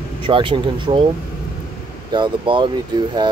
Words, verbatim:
Traction control. Down at the bottom you do have